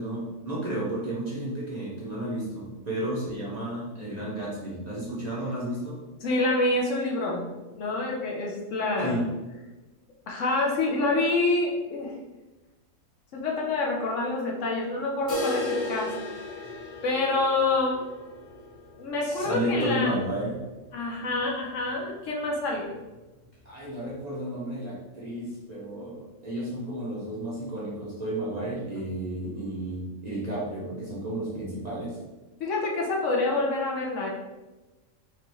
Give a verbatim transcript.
No, no creo, porque hay mucha gente que, que no la ha visto, pero se llama El Gran Gatsby. ¿La has escuchado? ¿La has visto? Sí, la vi, es un libro, ¿no? El que es la... Sí. Ajá, sí, la vi. Estoy tratando de recordar los detalles, no me acuerdo cuál es el cast, pero me acuerdo Sale que Tobey la... Maguire. Ajá, ajá, ¿quién más sale? Ay, no recuerdo el nombre de la actriz, pero ellos son como los dos más icónicos, Tobey Maguire y, y, y DiCaprio, porque son como los principales. Fíjate que esa podría volver a verla, ¿eh?